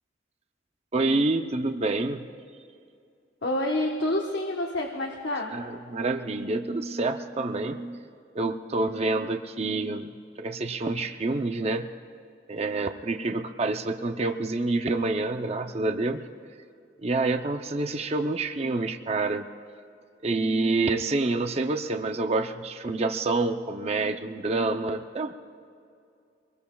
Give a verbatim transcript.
Oi, tudo bem? Oi, tudo sim, e você, como é que tá? Ah, maravilha, tudo certo também. Eu tô vendo aqui para assistir uns filmes, né? É, por incrível que pareça, vai ter um tempozinho livre amanhã, graças a Deus. E aí eu tava precisando assistir alguns filmes, cara. E sim, eu não sei você, mas eu gosto de filme de ação, comédia, um drama. Então,